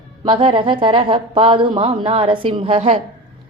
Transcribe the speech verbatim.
மகரக கரக பாதுமாம் Narasimha.